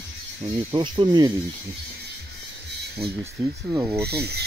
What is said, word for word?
Но не то, что меленький. Он действительно, вот он.